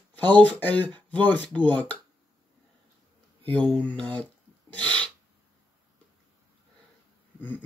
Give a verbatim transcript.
VfL Wolfsburg. Jonathan